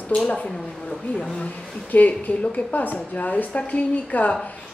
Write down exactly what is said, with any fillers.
toda la fenomenología. Uh-huh. ¿Y qué, qué es lo que pasa? Ya esta clínica